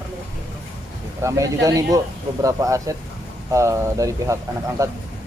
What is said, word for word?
Ramai juga nih Bu, beberapa aset uh, dari pihak anak angkat